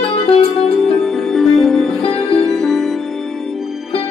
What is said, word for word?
(no speech)